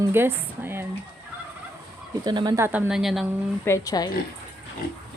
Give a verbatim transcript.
Guys, ayan. Dito naman tatamnan niya ng pechay.